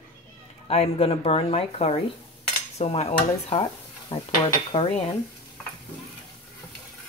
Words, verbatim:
I'm gonna burn my curry. So my oil is hot. I pour the curry in.